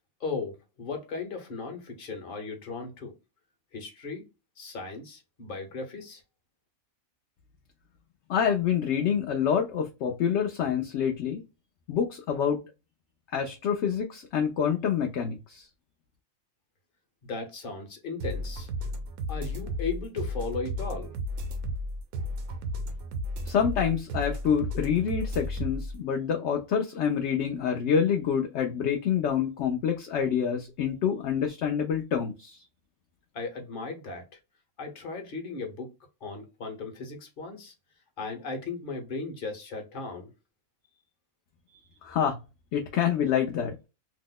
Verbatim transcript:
Oh, what kind of non-fiction are you drawn to? History, science, biographies? I have been reading a lot of popular science lately, books about astrophysics and quantum mechanics. That sounds intense. Are you able to follow it all? Sometimes I have to reread sections, but the authors I'm reading are really good at breaking down complex ideas into understandable terms. I admire that. I tried reading a book on quantum physics once, and I think my brain just shut down. Ha, it can be like that.